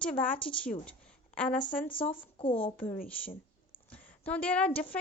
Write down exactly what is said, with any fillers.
attitude and a sense of cooperation. Now, there are different